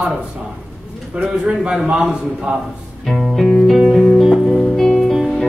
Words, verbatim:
Auto song, but it was written by the Mamas and the Papas.